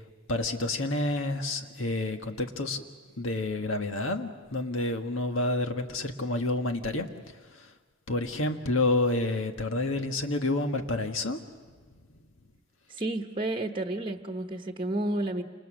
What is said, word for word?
para situaciones, eh, contextos de gravedad, donde uno va de repente a hacer como ayuda humanitaria. Por ejemplo, eh, ¿te acordás del incendio que hubo en Valparaíso? Sí, fue eh, terrible, como que se quemó la mitad